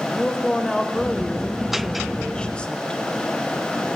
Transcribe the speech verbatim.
You were going out earlier than you came today, she said.